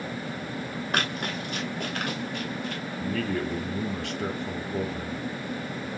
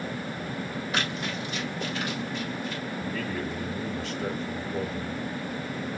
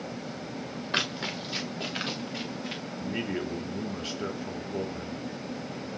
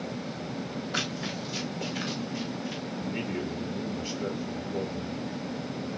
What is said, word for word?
Immediately, Luna stepped from the floor.